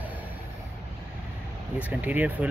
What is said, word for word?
इसका interior full